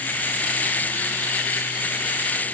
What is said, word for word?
(no speech)